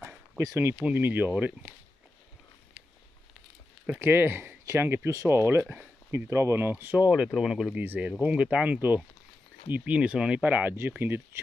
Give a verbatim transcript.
questi sono i punti migliori, perché c'è anche più sole, quindi trovano sole, trovano quello che gli serve. Comunque tanto i pini sono nei paraggi, quindi